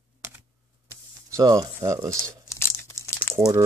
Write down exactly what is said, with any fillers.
So that was quarter